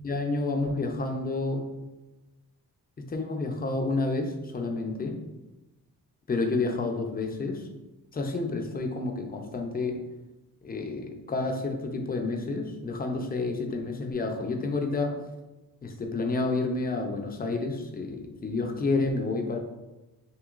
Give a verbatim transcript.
Este año vamos viajando, este año hemos viajado una vez solamente, pero yo he viajado dos veces. O sea, siempre estoy como que constante, eh, cada cierto tipo de meses, dejando seis, siete meses viajo. Yo tengo ahorita este, planeado irme a Buenos Aires, eh, si Dios quiere, me voy para